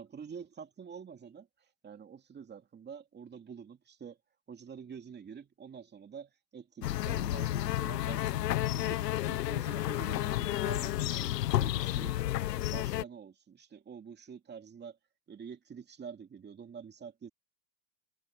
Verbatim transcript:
Projeye katkım olmasa da yani o süre zarfında orada bulunup işte hocaların gözüne girip ondan sonra da etkinlik. Ne olsun işte o bu şu tarzında böyle yetkili kişiler de geliyordu. Onlar bir saat